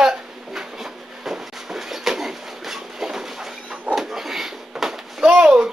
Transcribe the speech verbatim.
Oh!